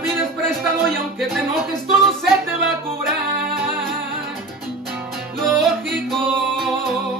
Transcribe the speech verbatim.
pides préstamo y aunque te enojes todo se te va a cobrar. Lógico.